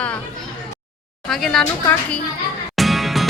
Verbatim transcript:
ಹಾಗೆ ನಾನು ಕಾಕಿ